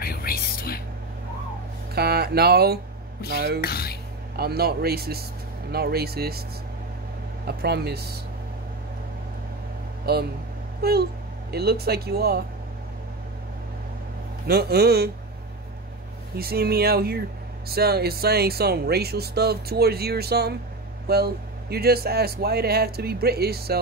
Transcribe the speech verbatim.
Are you racist? Can't. No. No. I'm not racist. I'm not racist. I promise. Um. Well, it looks like you are. Nuh-uh. You see me out here saying some racial stuff towards you or something? Well, you just asked why they have to be British, so